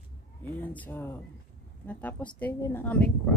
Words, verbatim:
Ayan, so natapos din ang aming